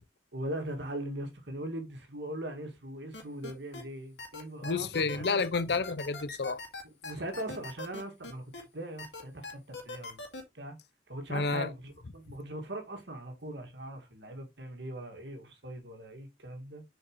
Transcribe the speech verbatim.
وبدات اتعلم يا اسطى، كان يقول لي ادي ثرو، اقول له يعني ايه ثرو، ايه ثرو ده بيعمل ايه، ايه بقى انا دوس اصلا فين؟ لا ساعتها. لا كنت عارف الحاجات دي بصراحة. وساعتها اصلا عشان انا اصلا انا كنت في ابتدائي يا اسطى، ساعتها في سته ابتدائي ولا بتاع، ما كنتش عارف حاجه، ما انا كنتش ما كنتش بتفرج اصلا على كوره عشان اعرف اللعيبه بتعمل ايه ولا ايه اوف سايد ولا ايه الكلام ده.